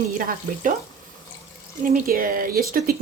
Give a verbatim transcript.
ನೀರು ಹಾಕಿಬಿಟ್ಟು ನಿಮಗೆ ಎಷ್ಟು ತಿಕ್